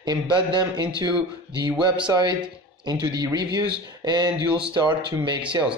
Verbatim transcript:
embed them into the website, into the reviews, and you'll start to make sales.